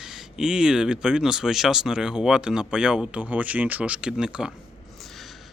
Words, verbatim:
і відповідно своєчасно реагувати на появу того чи іншого шкідника.